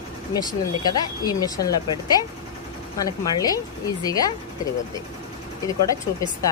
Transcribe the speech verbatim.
Machine ఉంది కదా, ఈ మిషన్లో పెడితే మనకి మళ్ళీ ఈజీగా తిరుగుద్ది. ఇది కూడా చూపిస్తాను.